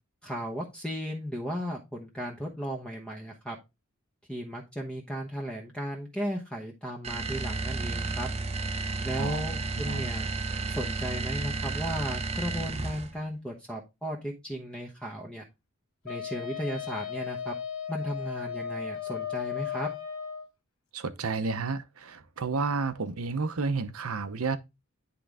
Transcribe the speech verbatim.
ข่าววัคซีนหรือว่าผลการทดลองใหม่ๆอะครับที่มักจะมีการแถลงการแก้ไขตามมาทีหลังนั่นเองครับแล้วคุณเนี่ยสนใจไหมนะครับว่ากระบวนการการตรวจสอบข้อเท็จจริงในข่าวเนี่ยในเชิงวิทยาศาสตร์เนี่ยนะครับมันทำงานยังไงอะสนใจไหมครับ สนใจเลยครับเพราะว่าผมเองก็เคยเห็นข่าววิทยา